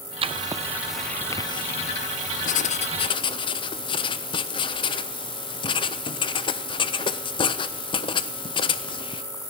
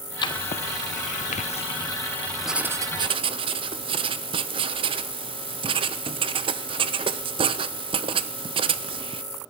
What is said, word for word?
(no speech)